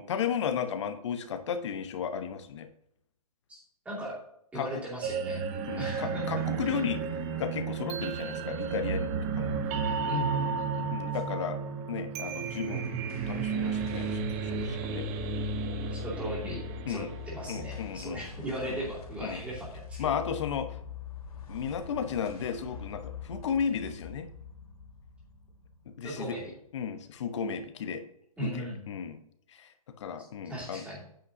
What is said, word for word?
食べ物はなんか、ま、美味しかったっていう印象はありますね。なんか言われかてますよね。うん、か各国料理が結構揃ってるじゃないですか、イタリアとかも。うんうんうんうん。うん、だからね、あの十分楽しみましたね、食事もね。一通りうん、揃ってまうん、すね。そううん、うん。言われれば言わうん。れればですまあ、あけど。とその、港町なんですごくなんか風光明媚ですよね。で、風自然、光明媚。うん、風光明媚、綺麗、うんう風景。うん。ん。だから、うん、あ、確かに。